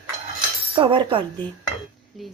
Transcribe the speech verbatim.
Cover कर दें।